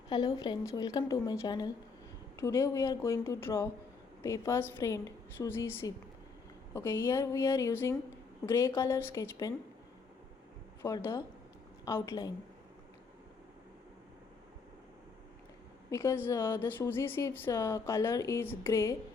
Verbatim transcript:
Hello friends, welcome to my channel. Today we are going to draw Peppa's friend Suzy Sheep. Okay, here we are using grey color sketch pen for the outline. Because uh, the Suzy Sheep's uh, color is grey,